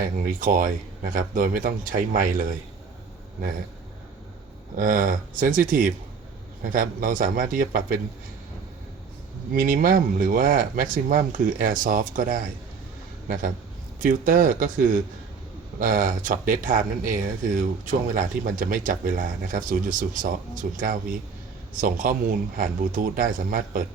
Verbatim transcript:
งรีคอยนะครับโดยไม่ต้องใช้ไมค์เลยนะฮะเอ่อเซนซิทีฟนะครับเราสามารถที่จะปรับเป็นมินิมัมหรือว่าแม็กซิมัมคือ Air Soft ก็ได้นะครับฟิลเตอร์ก็คือช็อตเดทไทม์นั่นเองก็คือช่วงเวลาที่มันจะไม่จับเวลานะครับ ศูนย์จุดศูนย์เก้า วิส่งข้อมูลผ่านบลูทูธได้สามารถเปิด